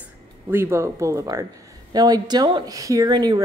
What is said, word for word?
Lebo Boulevard. Now I don't hear any